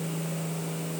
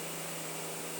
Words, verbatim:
(no speech)